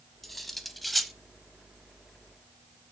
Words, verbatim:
(no speech)